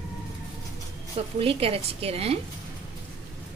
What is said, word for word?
இப்போ புளி கரைச்சிக்கிறேன்.